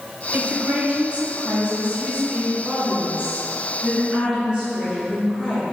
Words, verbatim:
If the greatness of Christ is his dear fatherless, then Adam's greater than Christ.